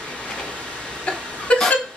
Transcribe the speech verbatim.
(no speech)